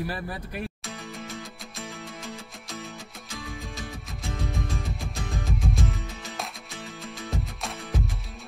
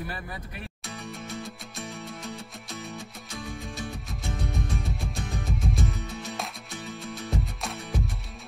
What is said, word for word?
मैं मैं तो कहीं